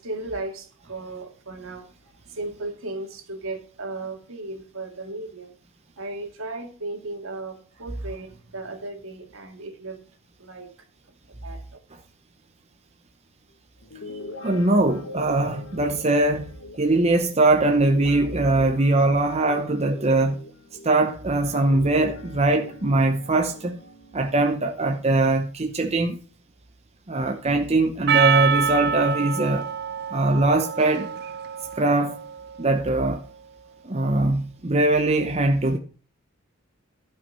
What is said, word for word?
Still life's go for now. Simple things to get a feel for the medium. I tried painting a portrait the other day and it looked like that. Oh, no, uh, that's a hilarious thought, and we uh, we all have to that uh, start uh, somewhere, right? My first attempt at uh, kitcheting, uh, canting, and the result of his uh, uh, last pad scrap that uh, uh, bravely hand to.